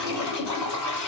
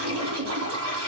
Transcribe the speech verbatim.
(no speech)